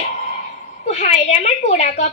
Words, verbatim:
হায় রে আমার পোড়া